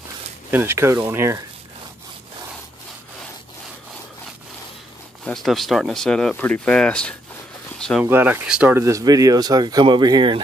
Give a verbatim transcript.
finish coat on here. That stuff's starting to set up pretty fast. So I'm glad I started this video so I could come over here and